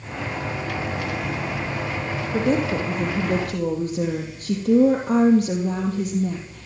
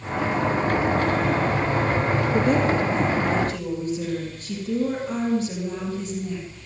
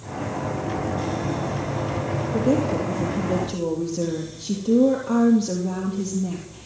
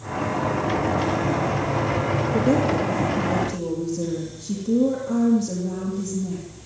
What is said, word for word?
Forgetful of her habitual reserve, she threw her arms around his neck